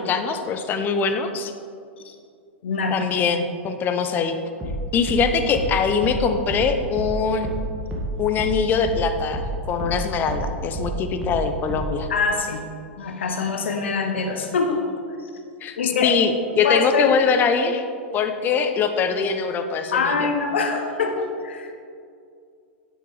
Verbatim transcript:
mexicanos, pero están muy buenos. Nada. También compramos ahí. Y fíjate que ahí me compré un, un anillo de plata con una esmeralda, que es muy típica de Colombia. Ah, sí. Acá somos esmeralderos. Sí, que tengo que volver a ir porque lo perdí en Europa ese anillo.